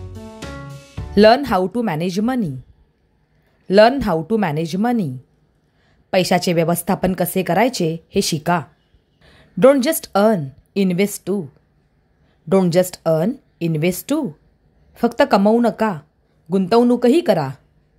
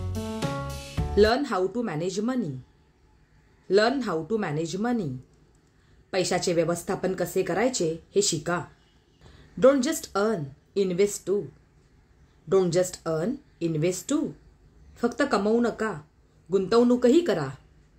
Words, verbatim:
Learn how to manage money. Learn how to manage मनी. पैशाचे व्यवस्थापन कसे करायचे हे शिका. Don't just earn, invest to. Don't just earn, invest to. फक्त कमवू नका, गुंतवणूकही करा.